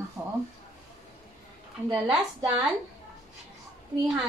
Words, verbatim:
ako. And the less than three hundred.